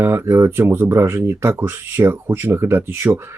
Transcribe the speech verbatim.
на цьому зображенні. Також ще хочу нагадати, що